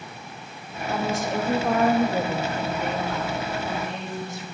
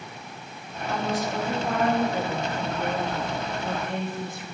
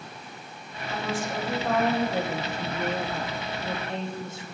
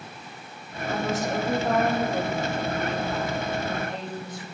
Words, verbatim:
Almost every bar in the village had a grill out, and paved with